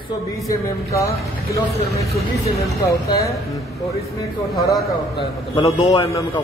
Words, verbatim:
एक सौ बीस एम एम का किलोस्फेयर में एक सौ बीस एम एम का होता है और इसमें एक सौ अठारह का होता है, मतलब दो एम एम का